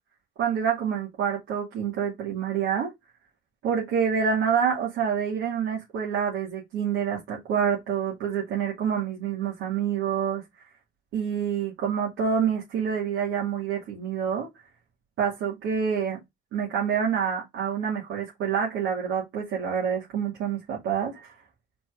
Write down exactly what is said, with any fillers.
cuando iba como en cuarto, quinto de primaria, porque de la nada, o sea, de ir en una escuela desde kinder hasta cuarto, pues de tener como mis mismos amigos y como todo mi estilo de vida ya muy definido, pasó que me cambiaron a, a una mejor escuela, que la verdad pues se lo agradezco mucho a mis papás.